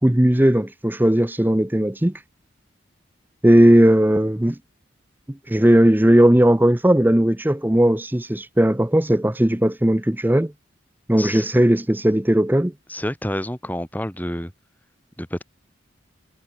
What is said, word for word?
beaucoup de musées, donc il faut choisir selon les thématiques. Et euh, je vais, je vais y revenir encore une fois, mais la nourriture, pour moi aussi, c'est super important. C'est partie du patrimoine culturel. Donc j'essaye les spécialités locales. C'est vrai que t'as raison quand on parle de, de